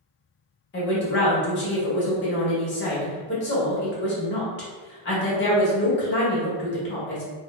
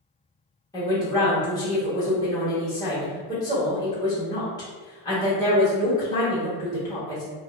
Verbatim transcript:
I went round to see if it was open on any side, but saw it was not, and that there was no climbing up to the top as